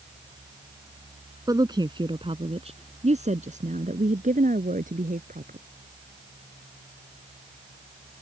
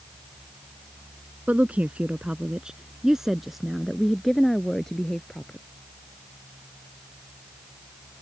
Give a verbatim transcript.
But look here, Fyodor Pavlovitch, you said just now that we had given our word to behave properly.